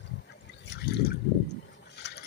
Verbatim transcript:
(no speech)